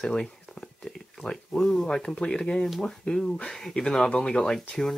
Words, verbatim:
silly. Like, woo, I completed a game, woohoo! Even though I've only got like two hundred